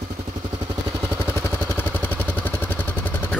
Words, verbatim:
(no speech)